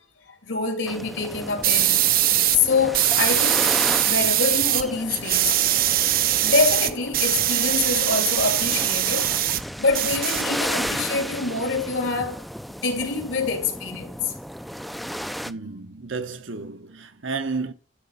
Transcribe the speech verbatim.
role they'll be taking up in. So I think wherever you go these days, definitely experience is also appreciated, but they will even appreciate you more if you have degree with experience. Hmm, that's true. And